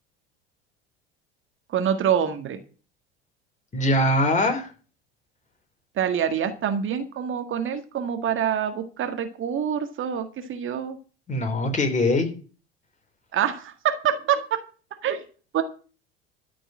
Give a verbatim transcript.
con otro hombre. Ya. ¿Te aliarías también como con él como para buscar recursos o qué sé yo? No, qué gay. Ah,